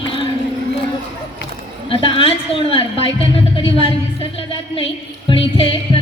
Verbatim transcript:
आता आज कोण वार, बायकांना तर कधी वार विसरला जात नाही, पण इथे